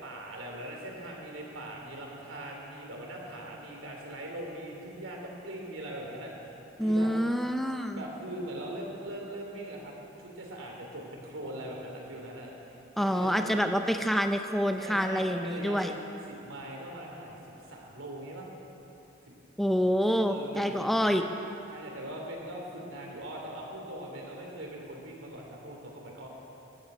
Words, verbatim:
ป่าอะไรแล้วเส้นทางมีในป่ามีลำธารมีแบบว่าหน้าผามีการสไลด์ลงมีทุ่งหญ้าต้องกลิ้งมีอะไรแบบนี้อืมแบบคือเหมือนเราเริ่มเริ่มเริ่มวิ่งอะครับชุดจะสะอาดแต่จุกเป็นโคลนอะไรแบบนั้นฟิลนั้นอะอ๋ออาจจะแบบว่าไปคลานในโคลนคลานอะไรอย่างนี้ด้วยสิบไมล์ประมาณสิบสามโลนี้ป่ะโอ้ไกลกว่าอ้อยแต่ว่าเป็นก็ฝึกงานอยู่อ้อแต่ว่าพูดตรงๆเป็นก็ไม่เคยเป็นคนวิ่งมาก่อนนะพูดตรงๆมันก็